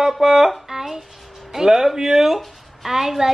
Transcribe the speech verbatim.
Papa. I, I love you. I love